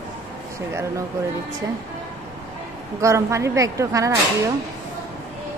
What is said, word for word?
সে কারণেও করে দিচ্ছে। গরম পানির ব্যাগটা ওখানে রাখিও।